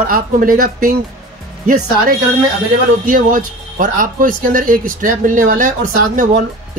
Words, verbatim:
और आपको मिलेगा पिंक। ये सारे कलर में अवेलेबल होती है वॉच। और आपको इसके अंदर एक स्ट्रैप मिलने वाला है और साथ में वॉल